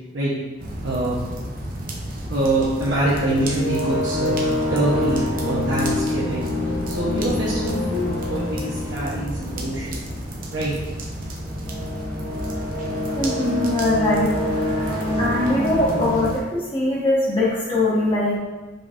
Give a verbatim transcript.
right? Uh, uh, America usually cooks uh, turkey for Thanksgiving. So, you know, festival food always carries emotion, right? Mhm, you're right. And you know, uh, if you see this big story like